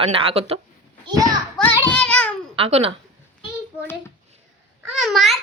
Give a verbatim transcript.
আর না আকো তো আকো না